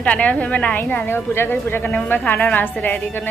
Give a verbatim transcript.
आने में फिर मैं नहा ही नहाने में पूजा कर पूजा करने में मैं खाना नाश्ते रेडी करने